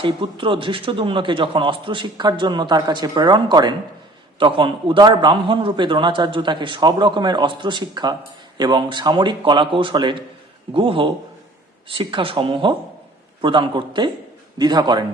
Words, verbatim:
সেই পুত্র ধৃষ্টদ্যুম্নকে যখন অস্ত্র শিক্ষার জন্য তার কাছে প্রেরণ করেন, তখন উদার ব্রাহ্মণ রূপে দ্রোণাচার্য তাকে সব রকমের অস্ত্র শিক্ষা এবং সামরিক কলাকৌশলের গুহ শিক্ষাসমূহ প্রদান করতে দ্বিধা করেন।